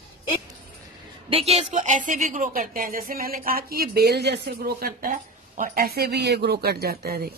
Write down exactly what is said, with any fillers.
देखिए इसको ऐसे भी ग्रो करते हैं, जैसे मैंने कहा कि ये बेल जैसे ग्रो करता है और ऐसे भी ये ग्रो कर जाता है। देखिए